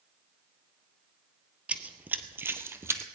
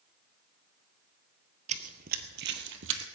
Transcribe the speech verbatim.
(no speech)